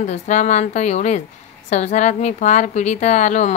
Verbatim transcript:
दुसरा मान तर एवढेच, संसारात मी फार पीडित आलो.